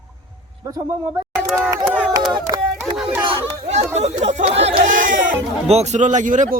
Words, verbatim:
Box रो लगी रे।